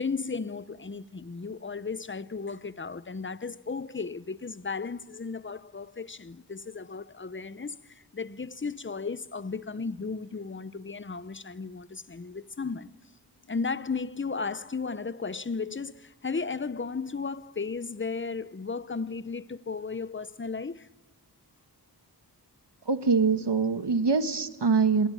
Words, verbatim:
didn't say no to anything. You always try to work it out, and that is okay, because balance isn't about perfection. This is about awareness that gives you choice of becoming who you want to be and how much time you want to spend with someone. And that make you ask you another question, which is, have you ever gone through a phase where work completely took over your personal life? Okay, so yes, I you know